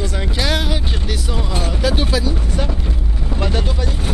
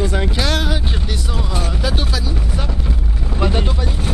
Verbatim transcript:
Dans un car qui redescend à Dadopani, c'est ça? On va à Dadopani.